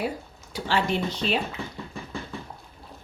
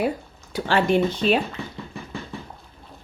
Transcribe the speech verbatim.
to add in here.